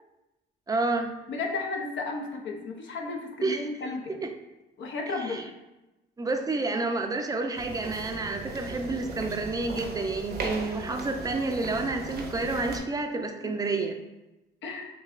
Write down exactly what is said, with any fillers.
اه. بجد احمد السقا مستفز، مفيش حد في اسكندريه بيتكلم كده، وحياة ربنا. بصي انا ما اقدرش اقول حاجه، انا انا على فكره بحب الاسكندرانيه جدا، يعني يمكن المحافظه التانية اللي لو انا هسيب القاهره وهعيش فيها هتبقى اسكندريه.